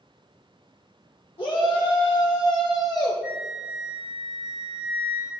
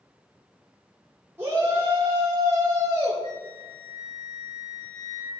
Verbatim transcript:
(no speech)